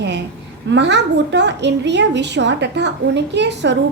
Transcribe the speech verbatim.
हैं। महाभूतों, इंद्रिय विषयों तथा उनके स्वरूप